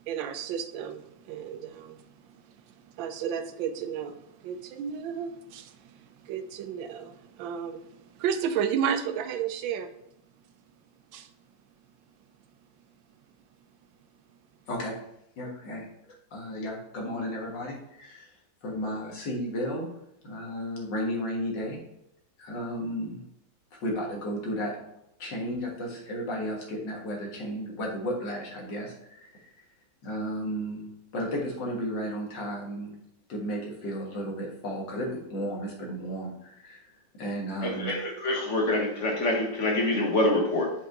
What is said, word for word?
in our system, and um, uh, so that's good to know. Good to know. Good to know. Um, Christopher, you might as well go ahead and share. Okay. Yeah. Okay. Uh, yeah. Good morning, everybody. From uh, Sealyville, uh, rainy, rainy day. Um, we're about to go through that change after everybody else getting that weather change, weather whiplash, I guess. Um, but I think it's going to be right on time to make it feel a little bit fall, because it's been warm. It's been warm. And um, Chris, can I, can I, can I give you the weather report?